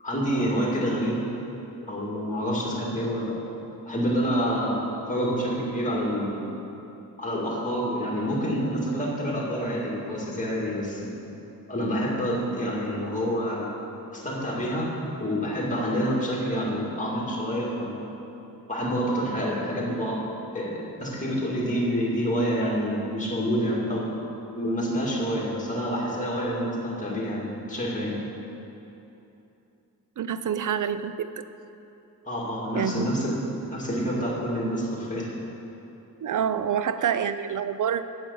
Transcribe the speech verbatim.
عندي هواية كده غريبة، أو ما أعرفش إذا كانت غريبة والّا لأ. باحب إن أنا أتفرّج بشكل كبير على ال على الأخبار، يعني ممكن الناس كلّها بتتابع الأخبار عادي، الأخبار السياسية عادي، بس أنا باحب يعني اللي هو أستمتع بيها، وباحب أحلّلها بشكل يعني عميق شوية، فباحب أربط الح الحاجات ببعض. آآ ناس كتير بتقول لي دي دي هواية يعني مش موجودة يعني، أو ما اسمهاش هواية، بس أنا باحسّها هواية لإن أنا باستمتع بيها يعني. أنتِ شايفة إيه؟ أنا حاسة إن دي حاجة غريبة جدًا. آه، آه، نفس يعني نفس ال نفس الإجابة بتاعة كل الناس حرفيًا. آه، وحتى يعني الأخبار